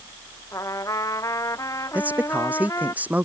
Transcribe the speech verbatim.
It's because he thinks smoking